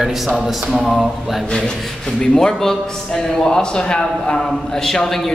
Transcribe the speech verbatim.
I already saw the small library. So there'll be more books, and then we'll also have um, a shelving unit